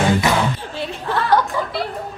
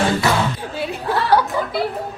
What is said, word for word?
मोटी हूँ